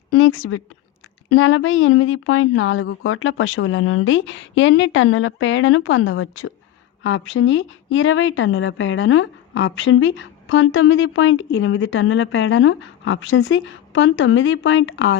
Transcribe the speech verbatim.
Next bit, నలభై ఎనిమిది point నాలుగు కోట్ల పశువుల నుండి ఎన్ని టన్నుల పేడను పొందవచ్చు? ఆప్షన్ ఏ ఇరవై టన్నుల పేడను, ఆప్షన్ బి పంతొమ్మిది పాయింట్ ఎనిమిది టన్నుల పేడను, ఆప్షన్ సి పంతొమ్మిది పాయింట్ ఆరు